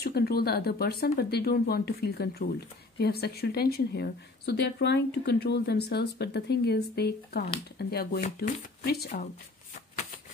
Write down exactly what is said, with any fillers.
to control the other person, but they don't want to feel controlled. We have sexual tension here. So they are trying to control themselves, but the thing is they can't, and they are going to reach out.